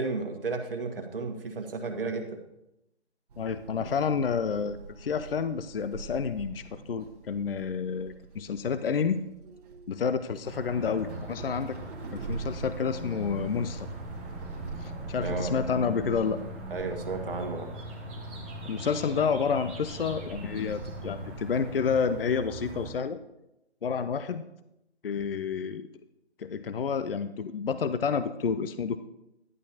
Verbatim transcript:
فيلم قلت لك فيلم كرتون فيه فلسفة كبيرة جدا. طيب انا فعلا آه، في افلام بس بس انمي مش كرتون، كان آه، كانت مسلسلات انمي بتعرض فلسفه جامده قوي. مثلا عندك كان في مسلسل كده اسمه مونستر، مش عارف انت اه، سمعت عنه قبل كده ولا لا. ايوه سمعت عنه. المسلسل ده عباره عن قصه، يعني هي يعني تبان كده ان هي بسيطه وسهله. عباره عن واحد آه، ك- كان هو يعني الدك- البطل بتاعنا دكتور اسمه دكتور